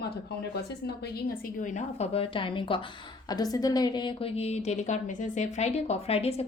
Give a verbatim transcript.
माथा फाउंडर को सिसना को ये ngasi gi oina afaba timing ko ado sida lere ko gi daily card message se friday ko friday se